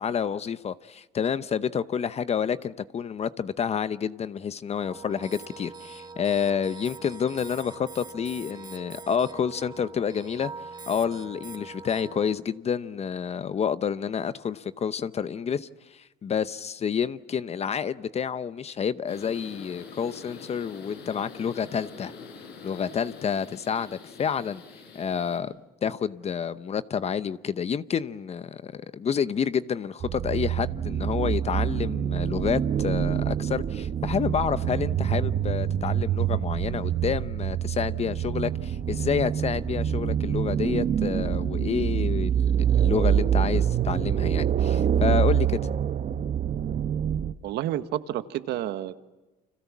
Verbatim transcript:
على وظيفة تمام ثابتة وكل حاجة، ولكن تكون المرتب بتاعها عالي جدا بحيث ان هو يوفر لي حاجات كتير. آه يمكن ضمن اللي انا بخطط ليه ان اه كول سنتر بتبقى جميلة، اه الانجليش بتاعي كويس جدا، آه واقدر ان انا ادخل في كول سنتر انجليش، بس يمكن العائد بتاعه مش هيبقى زي كول سنتر وانت معاك لغة تالتة، لغة تالتة تساعدك فعلا آه تاخد مرتب عالي وكده. يمكن جزء كبير جدا من خطط اي حد ان هو يتعلم لغات اكثر، فحابب اعرف هل انت حابب تتعلم لغة معينة قدام تساعد بيها شغلك؟ ازاي هتساعد بيها شغلك اللغة ديت؟ وايه اللغة اللي انت عايز تتعلمها يعني؟ فقول لي كده. والله من فترة كده